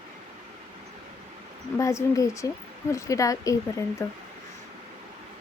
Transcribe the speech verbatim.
भाजून घ्यायचे हलकी डाग येईपर्यंत.